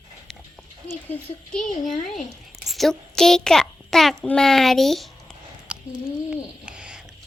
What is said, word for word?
นี่คือซุกี้ไงซุกี้กะตักมาดินี่